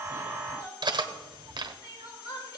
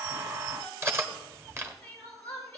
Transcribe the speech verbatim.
(no speech)